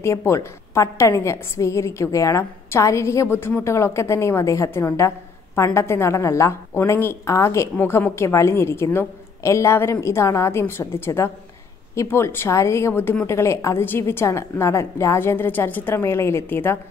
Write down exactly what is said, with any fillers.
എത്തിയപ്പോൾ പട്ടണിഞ്ഞ് സ്വീകരിക്കുകയാണ്. ശാരീരിക ബുദ്ധിമുട്ടുകളൊക്കെ തന്നെയും അദ്ദേഹത്തിനുണ്ട്. പണ്ടത്തെ നടനല്ല, ഉണങ്ങി ആകെ മുഖമൊക്കെ വലിഞ്ഞിരിക്കുന്നു. എല്ലാവരും ഇതാണ് ആദ്യം ശ്രദ്ധിച്ചത്. ഇപ്പോൾ ശാരീരിക ബുദ്ധിമുട്ടുകളെ അതിജീവിച്ചാണ് നടൻ രാജ്യാന്തര ചലച്ചിത്രമേളയിലെത്തിയത്.